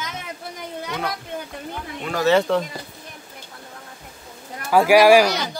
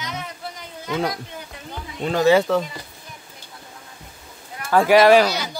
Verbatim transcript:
Uno, uno de estos. Ok, a ver.